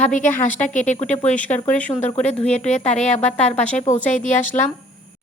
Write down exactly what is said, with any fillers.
ভাবিকে হাঁসটা কেটে কুটে পরিষ্কার করে সুন্দর করে ধুয়ে টুয়ে তারে আবার তার বাসায় পৌঁছাই দিয়ে আসলাম।